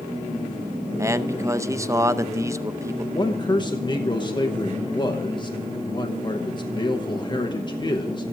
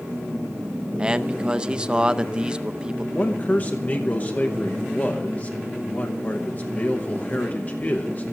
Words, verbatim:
And because he saw that these were people... One curse of Negro slavery was, and one part of its baleful heritage is,